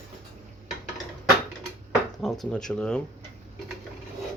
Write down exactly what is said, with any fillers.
Altını açalım.